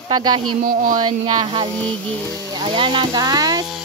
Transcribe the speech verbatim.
taga himuon nga haligi. Ayan na guys.